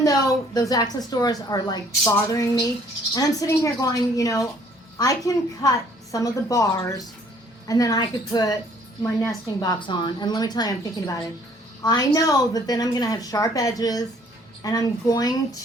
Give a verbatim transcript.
though those access doors are like bothering me, and I'm sitting here going, you know, I can cut some of the bars and then I could put my nesting box on. And let me tell you, I'm thinking about it. I know that then I'm going to have sharp edges and I'm going